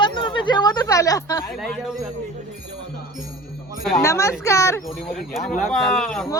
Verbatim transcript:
जेवतच आल्या. नमस्कार.